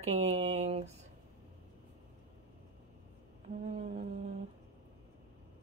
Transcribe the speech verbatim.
markings. Um,